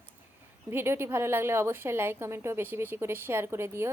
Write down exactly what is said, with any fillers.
ভিডিওটি ভালো লাগলে অবশ্যই লাইক কমেন্ট ও বেশি বেশি করে শেয়ার করে দিও।